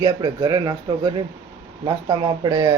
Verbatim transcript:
આપણે ઘરે નાસ્તો કરી નાસ્તામાં આપણે